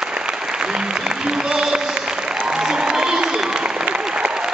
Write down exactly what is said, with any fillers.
Thank you, Lord.